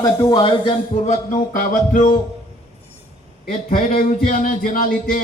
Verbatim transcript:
બધું આયોજન પૂર્વકનું કાવતરું એ થઈ રહ્યું છે અને જેના લીધે